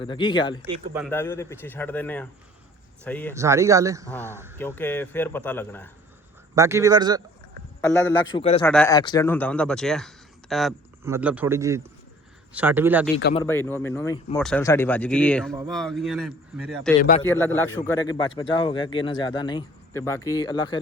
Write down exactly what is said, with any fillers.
ਦਾ ਕੀ ਖਿਆਲ ਹੈ? ਇੱਕ ਬੰਦਾ ਵੀ ਉਹਦੇ ਪਿੱਛੇ ਛੱਡ ਦਿੰਨੇ ਆ, ਸਹੀ ਹੈ, ਸਾਰੀ ਗੱਲ ਹੈ। ਹਾਂ, ਕਿਉਂਕਿ ਫਿਰ ਪਤਾ ਲੱਗਣਾ ਹੈ। ਬਾਕੀ ਵੀਵਰਸ ਅੱਲਾ ਦਾ ਲੱਖ ਸ਼ੁਕਰ ਹੈ ਸਾਡਾ ਐਕਸੀਡੈਂਟ ਹੁੰਦਾ ਹੁੰਦਾ ਬਚਿਆ। ਮਤਲਬ ਥੋੜੀ ਜਿਹੀ ਸੱਟ ਵੀ ਲੱਗ ਗਈ ਕਮਰ ਭਾਈ ਨੂੰ, ਮੈਨੂੰ ਵੀ। ਮੋਟਰਸਾਈਕਲ ਸਾਡੀ ਵੱਜ ਗਈ ਹੈ ਬਾਬਾ ਆ ਗਈਆਂ ਨੇ ਮੇਰੇ। ਤੇ ਬਾਕੀ ਅੱਲਾ ਦਾ ਲੱਖ ਸ਼ੁਕਰ ਹੈ ਕਿ ਬਚ ਬਚਾ ਹੋ ਗਿਆ, ਕਿ ਇਹਨਾਂ ਜ਼ਿਆਦਾ ਨਹੀਂ। ਤੇ ਬਾਕੀ ਅੱਲਾ ਖੈਰ